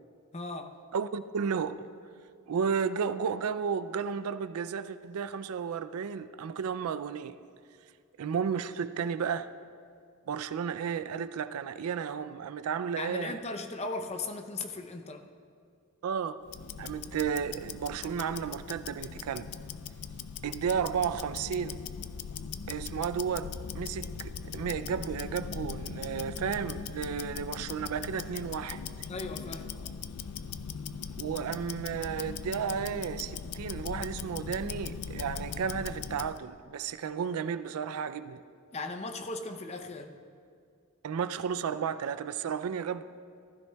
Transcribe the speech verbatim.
اه. اول كله. وجابوا جابوا جالهم ضربة جزاء في الدقيقة خمسة وأربعين، قاموا كده هم جونين. المهم الشوط التاني بقى، برشلونة ايه قالت لك انا ايه، انا هم قامت عاملة يعني الانتر ايه. الشوط الاول خلصان اتنين صفر للانتر. اه قامت آه، برشلونة عاملة مرتدة بنت كلب. الدقيقة أربعة وخمسين اسمه دوت مسك، م- جاب جاب جول آه، فاهم، ل- لبرشلونة بقى كده اتنين واحد. ايوه فاهم. واما الدقيقة ايه ستين، واحد اسمه داني يعني جاب هدف التعادل، بس كان جون جميل بصراحة عجبني. يعني الماتش خلص كام في الاخر؟ الماتش خلص أربعة تلاتة، بس رافينيا جاب